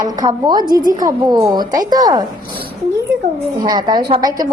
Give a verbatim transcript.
খাবো, জিজি খাবো, তাই তো? হ্যাঁ, তাহলে সবাইকে